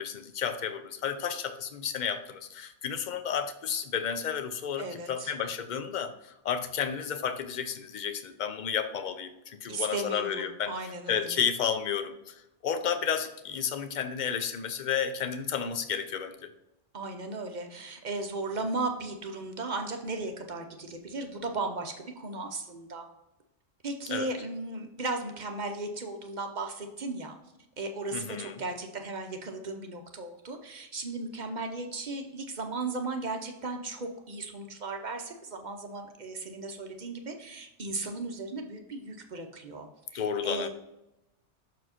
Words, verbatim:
iki hafta yapabilirsiniz. Hadi taş çatlasın bir sene yaptınız. Günün sonunda artık bu sizi bedensel ve ruhsal olarak Evet. yıpratmaya başladığında artık kendiniz de fark edeceksiniz. Diyeceksiniz, "Ben bunu yapmamalıyım çünkü bu bana zarar veriyor. İstemiyorum. Ben, Aynen evet, öyle. keyif almıyorum." Orada birazcık insanın kendini eleştirmesi ve kendini tanıması gerekiyor bence. Aynen öyle. Eee, zorlama bir durumda ancak nereye kadar gidilebilir? Bu da bambaşka bir konu aslında. Peki, Evet. ımm, biraz mükemmeliyetçi olduğundan bahsettin ya, eee, Hı orası da çok hı. gerçekten hemen yakaladığım bir nokta oldu. Şimdi mükemmeliyetçilik zaman zaman gerçekten çok iyi sonuçlar verse de zaman zaman, eee, senin de söylediğin gibi insanın üzerinde büyük bir yük bırakıyor. Doğrudan Eee